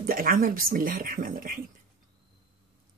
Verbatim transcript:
نبدأ العمل. بسم الله الرحمن الرحيم.